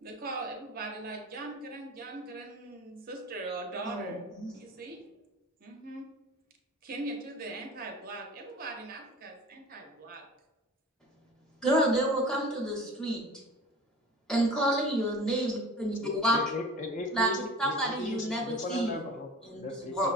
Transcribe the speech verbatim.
They call everybody like Jankaran, Jankaran sister or daughter. Oh. You see? Mm-hmm. Kenya too, the anti-black. Everybody in Africa is anti-black. Girl, they will come to the street and calling your name when you walk like somebody you never see in this world.